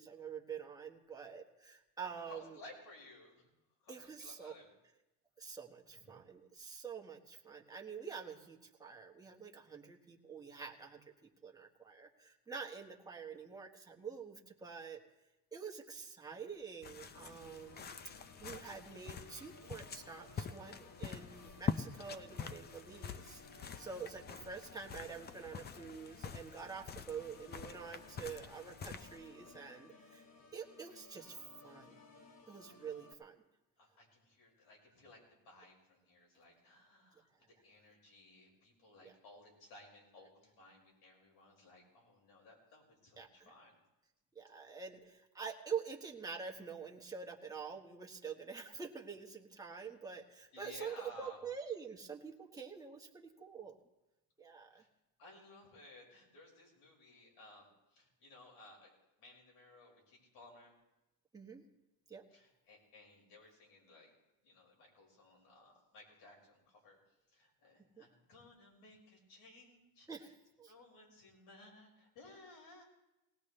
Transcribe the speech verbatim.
I've ever been on, but How was it um, like for you? How it did you was feel about so it? so much fun, so much fun. I mean, we have a huge choir. We have like a hundred people. We had a hundred people in our choir. Not in the choir anymore because I moved, but it was exciting. Um, we had made two port stops, one in Mexico and one in Belize. So it was like the first time I'd ever been on a cruise and got off the boat and we went on to other countries and it, it was just fun. It was really fun. Uh, I can hear that. I can feel like the vibe from here is like Yeah, the energy, people like yeah, all the excitement, all combined with everyone's like, oh no, that that would been so yeah. much fun. Yeah, and I it, it didn't matter if no one showed up at all. We were still gonna have an amazing time. But but some people Yeah, came. Some people came. It was pretty cool. Yeah. I love it. There's this movie, um, you know, uh, uh, Man in the Mirror with Kiki Palmer, Mm-hmm. Yep. and, and they were singing like, you know, the Michael song, uh, Michael Jackson cover. Uh, I'm gonna make a change. No one's in my life.